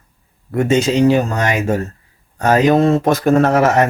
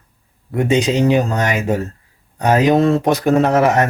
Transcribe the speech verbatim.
Good day sa inyo mga idol. Ah, yung post ko na nakaraan